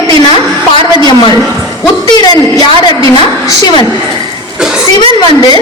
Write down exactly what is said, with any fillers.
அப்படின்னா பார்வதி அம்மாள், உத்திரன் யார் அப்படின்னா சிவன். சிவன் வந்து